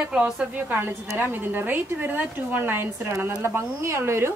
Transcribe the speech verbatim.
Close up view കാണിച്ചു തരാം. ഇതിന്റെ റേറ്റ് വരുന്നത് ടു വൺ നയൻ സീറോ ആണ്. നല്ല ഭംഗിയുള്ളൊരു